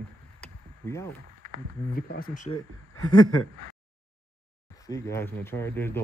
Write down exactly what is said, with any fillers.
We out. We got some shit. See you guys in the charger.